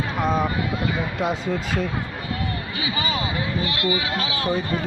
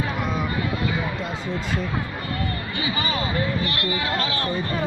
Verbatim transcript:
Mukta Asif Sheikh Mirpur Shahid